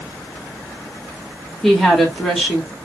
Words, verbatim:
He had a threshing